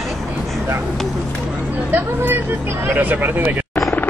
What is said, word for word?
Pero se parecen de que...